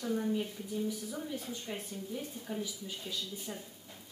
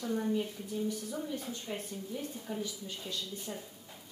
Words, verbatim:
На метке, где вместе зон вес мешка семь двести, количество мешки шестьдесят